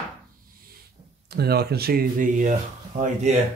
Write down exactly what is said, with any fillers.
And now I can see the uh, idea